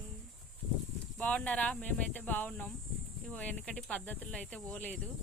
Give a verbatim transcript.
బాగున్నారా? మేమైతే బాగున్నాం. ఇగో వెనకటి పద్ధతుల్లో అయితే పోలేదు.